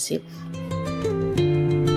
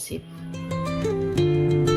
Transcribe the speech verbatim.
isip.